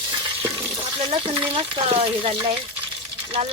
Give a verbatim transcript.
आपलं लसूण मी मस्त हे झालेलं आहे. लाल